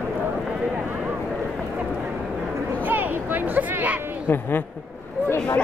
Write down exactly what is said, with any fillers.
Hey, let's get